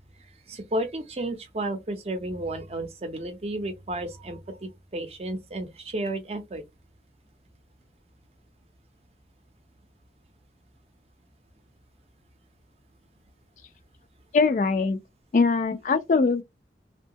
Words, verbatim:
Supporting change while preserving one's own stability requires empathy, patience, and shared effort. You're right. And absolutely.